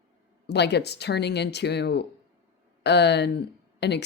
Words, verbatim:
like it's turning into an an